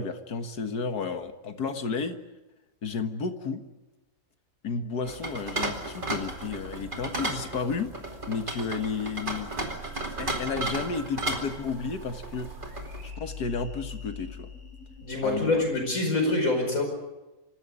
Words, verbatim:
vers quinze seize heures en, en plein soleil. J'aime beaucoup une boisson, euh, j'ai l'impression qu'elle était, euh, elle était un peu disparue, mais qu'elle est, elle, elle a jamais été complètement oubliée parce que je pense qu'elle est un peu sous-cotée, tu vois. Dis-moi tout là, tu me teases le truc, j'ai envie de ça.